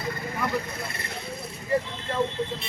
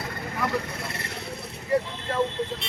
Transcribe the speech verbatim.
थांबत होता.